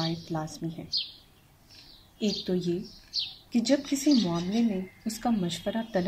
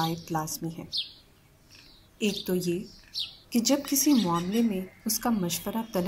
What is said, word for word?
हिदायत लाजमी है। एक तो ये कि जब किसी मामले में उसका मशवरा तलब